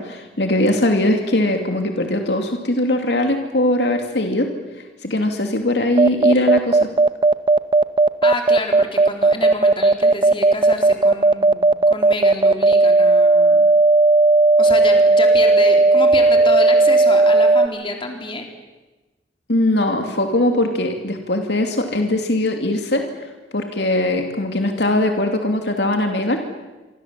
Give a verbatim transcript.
Lo que había sabido es que como que perdió todos sus títulos reales por haberse ido. Así que no sé si por ahí irá la cosa. Ah, claro, porque cuando en el momento en el que él decide casarse con, con Megan lo obligan a... O sea, ya, ya pierde, como pierde todo el acceso a, a la familia también. No, fue como porque después de eso él decidió irse porque como que no estaba de acuerdo cómo trataban a Megan.